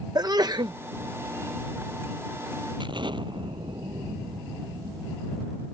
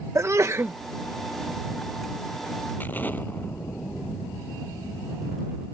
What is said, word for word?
(no speech)